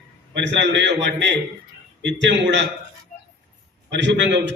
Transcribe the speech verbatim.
పరిసరాలు ఉన్నాయో వాటిని నిత్యం కూడా పరిశుభ్రంగా ఉంచుకోవాలి.